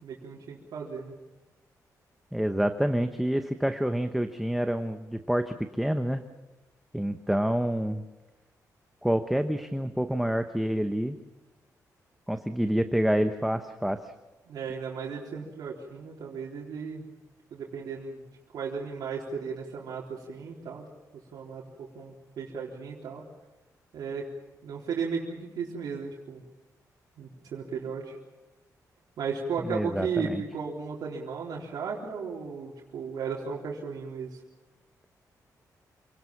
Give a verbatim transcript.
meio que não tinha o que fazer. Exatamente, e esse cachorrinho que eu tinha era um de porte pequeno, né? Então, qualquer bichinho um pouco maior que ele ali, conseguiria pegar ele fácil, fácil. É, ainda mais ele sendo filhotinho, talvez ele, dependendo de quais animais teria nessa mata assim e tal, se fosse uma mata um pouco fechadinha e tal, é, não seria meio difícil mesmo, tipo, sendo filhote. Mas, tipo, acabou Exatamente. que ficou algum outro animal na chácara ou, tipo, era só um cachorrinho isso?